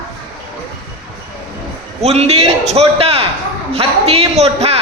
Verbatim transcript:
उंदीर छोटा, हत्ती मोठा.